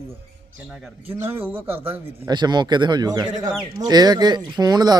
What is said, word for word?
ਜਿੰਨਾ ਕਰ ਜਿੰਨਾ ਵੀ ਹੋਊਗਾ ਕਰ ਦਾਂਗੇ ਵੀਰ ਜੀ। ਅੱਛਾ ਮੌਕੇ ਤੇ ਹੋ ਜਾਊਗਾ। ਇਹ ਹੈ ਕਿ ਫੋਨ ਲਾ